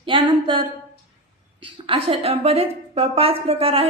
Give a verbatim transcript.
यानंतर अशा बरेच पाच प्रकार आहेत